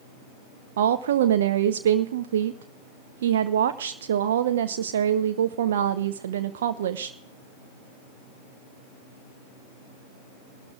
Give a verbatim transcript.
All preliminaries being complete, he had watched till all the necessary legal formalities had been accomplished.